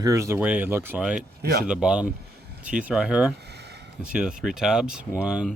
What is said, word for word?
Here's the way it looks, right? You yeah. see the bottom teeth right here? You see the three tabs? One,